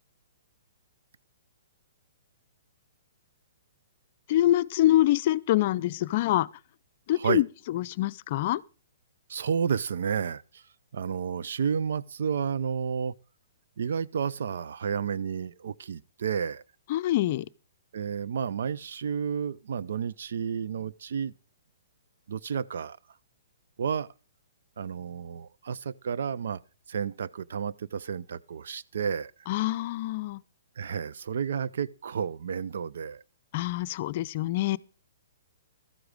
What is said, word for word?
週末のリセットなんですが、どのはい。ように過ごしますか？そうですね。あの、週末は、あの、意外と朝早めに起きて、はい。ええ、まあ、毎週、まあ、土日のうちどちらかは、あの、朝から、まあ、洗濯溜まってた洗濯をして、ああ、ええ、それが結構面倒で、ああ、そうですよね。